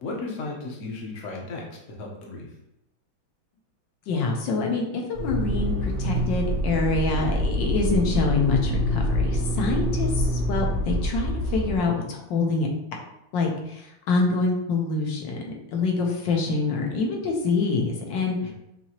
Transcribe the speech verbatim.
What do scientists usually try next to help the reef? Yeah, so I mean, if a marine protected area isn't showing much recovery, scientists, well, they try to figure out what's holding it back, like ongoing pollution, illegal fishing, or even disease. And